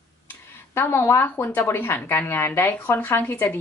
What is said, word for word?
แต้วมองว่าคุณจะบริหารการงานได้ค่อนข้างที่จะดี